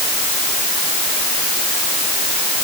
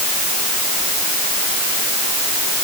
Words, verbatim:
(no speech)